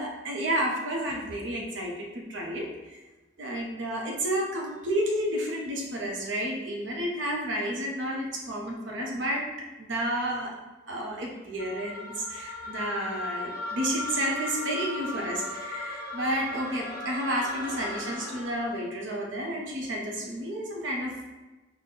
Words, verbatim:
Yeah, of course, I'm very excited to try it. And uh, it's a completely different dish for us, right? Even it have rice and all, it's common for us, but the uh, appearance, the dish itself is very new for us. But okay, I have asked for the suggestions to the waitress over there, and she suggested me some kind of